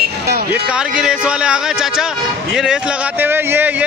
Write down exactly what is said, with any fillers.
ये कार की रेस वाले आ गए चाचा, ये रेस लगाते हुए ये ये